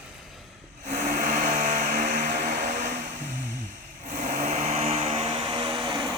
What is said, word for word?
(no speech)